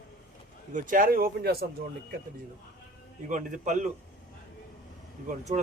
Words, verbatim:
ఇగో చారీ open చేస్తాం చూడండి, ఇక్కత్త design. ఇగోండి ఇది పళ్ళు, ఇగోండి చూడండి.